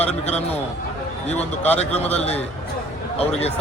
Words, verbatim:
ಕಾರ್ಮಿಕರನ್ನು ಈ ಒಂದು ಕಾರ್ಯಕ್ರಮದಲ್ಲಿ ಅವರಿಗೆ